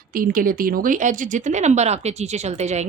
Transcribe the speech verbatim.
तीन के लिए तीन हो गई। एज जितने नंबर आपके नीचे चलते जाएंगे